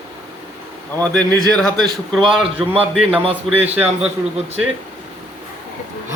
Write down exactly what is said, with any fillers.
আমাদের নিজের হাতে শুক্রবার জুম্মার দিন নামাজ পড়ে এসে আমরা শুরু করছি।